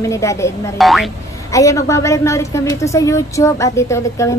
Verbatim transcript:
ni Dada Edmarian. Ayan, magbabalik na ulit kami dito sa YouTube at dito ulit kami